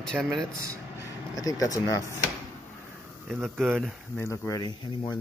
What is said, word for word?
ten minutes. I think that's enough. They look good and they look ready. Any more than